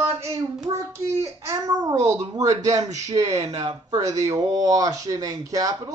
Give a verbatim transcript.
Got a rookie Emerald redemption for the Washington Capitals.